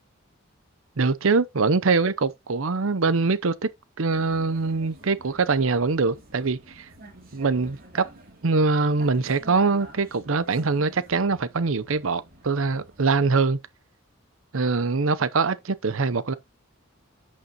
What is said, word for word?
Được chứ, vẫn theo cái cục của bên Metrotic, ờ, cái của cái tòa nhà vẫn được, tại vì mình cấp, ờ, mình sẽ có cái cục đó, bản thân nó chắc chắn nó phải có nhiều cái bọt la- lan hơn. Ờ, nó phải có ít nhất từ hai bọt